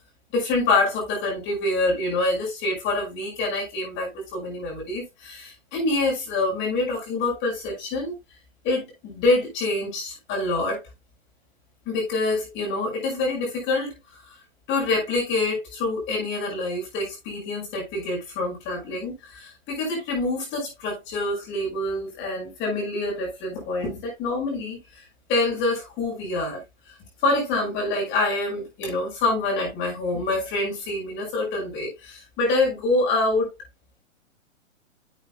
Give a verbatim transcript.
different parts of the country where you know I just stayed for a week and I came back with so many memories. And yes, uh, when we're talking about perception, it did change a lot, because you know it is very difficult to replicate through any other life the experience that we get from traveling, because it removes the structures, labels, and familiar reference points that normally tells us who we are. For example, like I am, you know, someone at my home, my friends see me in a certain way, but I go out